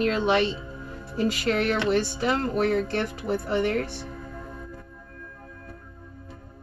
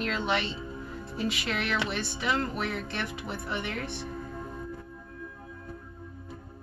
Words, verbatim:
your light and share your wisdom or your gift with others.